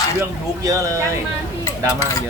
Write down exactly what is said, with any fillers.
เรื่องทุกข์เยอะเลยดราม่าเยอะ